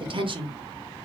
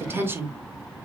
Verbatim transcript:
Attention.